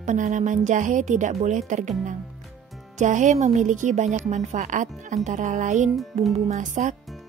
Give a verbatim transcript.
Penanaman jahe tidak boleh tergenang. Jahe memiliki banyak manfaat, antara lain bumbu masak,